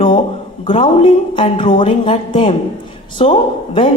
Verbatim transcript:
growling and roaring at them. So when